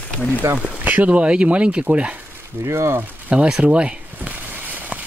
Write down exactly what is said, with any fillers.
Они там. Еще два, эти маленькие, Коля. Берем. Давай, срывай.